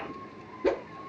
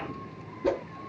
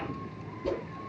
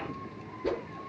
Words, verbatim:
(no speech)